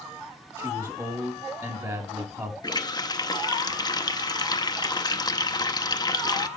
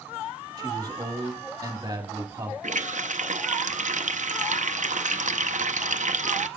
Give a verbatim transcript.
She was old and badly healthy.